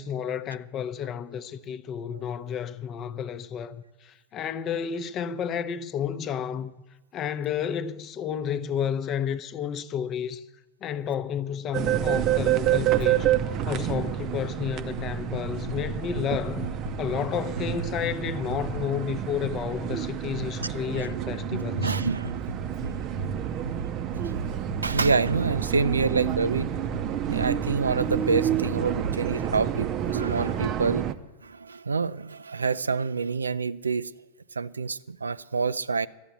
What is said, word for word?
smaller temples around the city too, not just Mahakaleshwar. And uh, each temple had its own charm and uh, its own rituals and its own stories. And talking to some of the local priests or shopkeepers near the temples made me learn a lot of things I did not know before about the city's history and festivals. Yeah, I know. And same here, like Ravi. Yeah, I think one of the best things about Kerala is how people, small people, you know, has some meaning, and if there is something sm- uh, small shrine